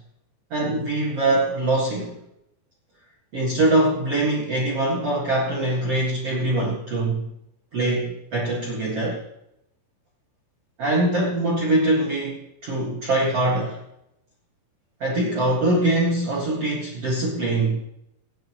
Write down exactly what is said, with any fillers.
and we were losing. Instead of blaming anyone, our captain encouraged everyone to play better together, and that motivated me to try harder. I think outdoor games also teach discipline